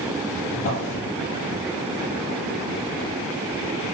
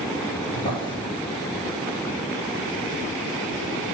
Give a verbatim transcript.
(no speech)